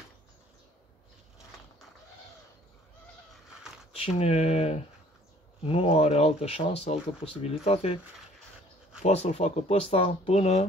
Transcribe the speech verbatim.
Cine nu are altă șansă, altă posibilitate, poate să-l facă pe ăsta până